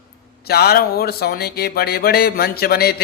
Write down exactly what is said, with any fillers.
चारों ओर सोने के बड़े बड़े मंच बने थे।